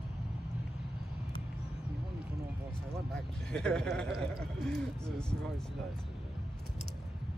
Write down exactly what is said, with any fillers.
日本にこの防災はない。すごいすごい。